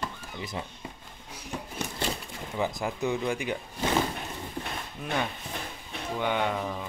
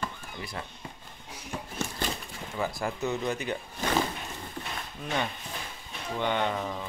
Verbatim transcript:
Tak bisa. Coba satu, dua, tiga. Nah, wow.